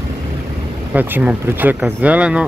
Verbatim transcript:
Pa ćemo pričekati zeleno